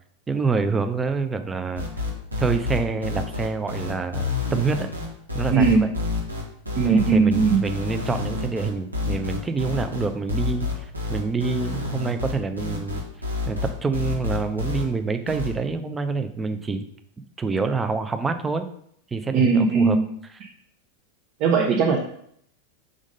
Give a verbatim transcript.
Những người hướng tới việc là chơi xe, đạp xe, gọi là, tâm huyết ấy, nó là ra như Ừm. vậy. Ừm, Thế thì ừm, mình ừm. mình nên chọn những xe địa hình thì mình thích đi lúc nào cũng được, mình đi mình đi hôm nay có thể là mình, ờ, tập trung là muốn đi mười mấy cây gì đấy, hôm nay có thể mình chỉ chủ yếu là hóng hóng mát thôi, thì xe địa hình Ừm, nó phù hợp. ừm. Nếu vậy thì chắc là